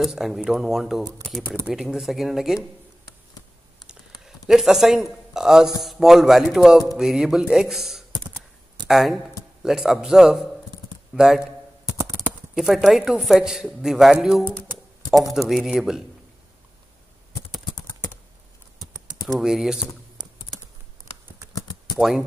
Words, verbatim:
this, and we don't want to keep repeating this again and again. Let's assign a small value to our variable x, and let's observe that if I try to fetch the value of the variable through various pointers,